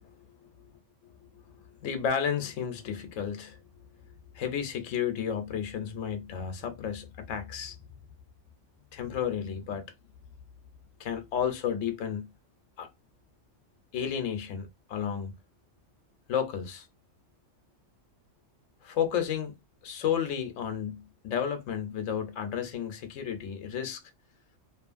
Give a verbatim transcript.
The balance seems difficult. Heavy security operations might uh, suppress attacks temporarily, but can also deepen uh, alienation along locals. Focusing solely on development without addressing security risks